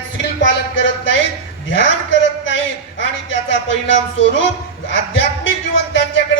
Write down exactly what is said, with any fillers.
seal पालन करत नाहीत, ध्यान करत नाहीत आणि त्याचा परिणाम स्वरूप आध्यात्मिक जीवन त्यांच्याकडे